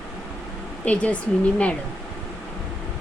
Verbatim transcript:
Tejaswini madam.